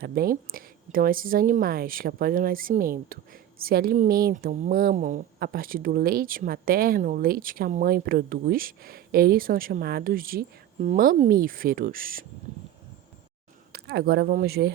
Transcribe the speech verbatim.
tá bem? Então, esses animais que após o nascimento se alimentam, mamam a partir do leite materno, o leite que a mãe produz, eles são chamados de mamíferos. Agora vamos ver